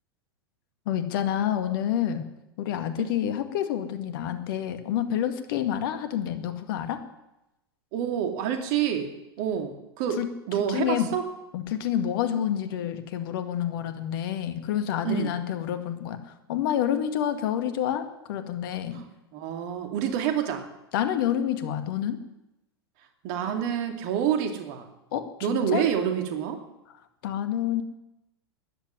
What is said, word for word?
어, 있잖아. 오늘 우리 아들이 학교에서 오더니 나한테 엄마 밸런스 게임 알아? 하던데 너 그거 알아? 오, 알지? 오, 그, 둘, 둘 너 중에 해봤어? 어, 둘 중에 뭐가 좋은지를 이렇게 물어보는 거라던데 그러면서 아들이 나한테 응. 물어보는 거야. 엄마 여름이 좋아? 겨울이 좋아? 그러던데 어, 우리도 해보자. 나는 여름이 좋아. 너는? 나는 겨울이 좋아. 어? 너는 왜 진짜? 여름이 좋아? 나는